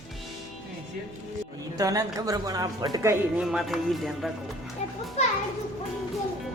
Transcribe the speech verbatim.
તને ખબર પણ આ ભટકાઈ ને માથે ઈ ધ્યાન રાખો.